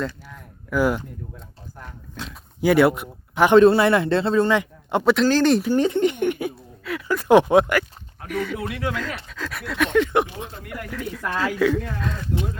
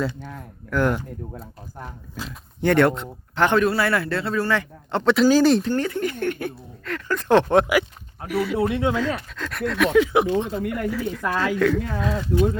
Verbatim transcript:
ง่ายเออดูกำลังก่อสร้างเฮียเดี๋ยวพาเข้าไปดูข้างในหน่อยเดินเข้าไปดูข้างในเอาไปทางนี้ดิทางนี้ทางนี้โถ่เอาดูดูนี่ด้วยไหมเนี่ยดูตรงนี้อะไรที่อยู่ทรายหินเนี่ยดู